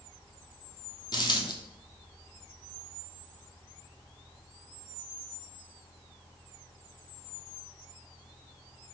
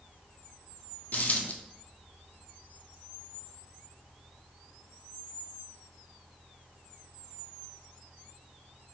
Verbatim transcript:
(no speech)